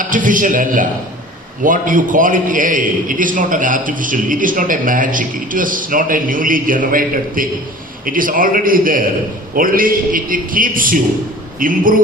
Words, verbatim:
Artificial alla. What you call it A I, it is not an artificial, it is not a magic, it is not a newly generated thing. It is already there. Only it keeps you improve.